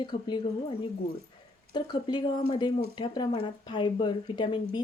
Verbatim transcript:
खपली गहू आणि गूळ. तर खपली गव्हामध्ये मोठ्या प्रमाणात फायबर, व्हिटॅमिन बी